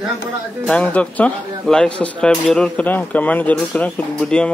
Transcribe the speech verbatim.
thanks दोस्तों, like subscribe जरूर करें, कमेंट जरूर करें कुछ वीडियो में